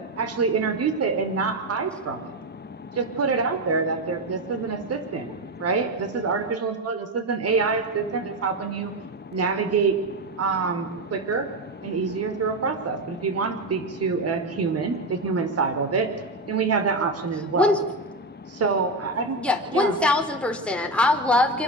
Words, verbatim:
actually introduce it and not hide from it. Just put it out there that there, this is an assistant, right? This is artificial intelligence. This is an A I assistant that's helping you navigate um, quicker and easier through a process. But if you want to speak to a human, the human side of it, then we have that option as well. One, so, I, yeah, one thousand percent. I love giving